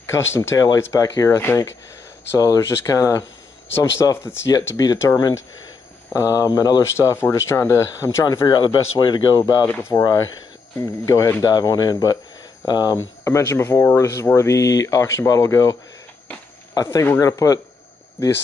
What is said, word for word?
custom taillights back here, I think. So there's just kind of some stuff that's yet to be determined, um, and other stuff we're just trying to, I'm trying to figure out the best way to go about it before I go ahead and dive on in. But um, I mentioned before, this is where the auction bot will go. I think we're going to put the